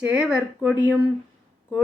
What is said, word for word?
சேவற்கொடியும்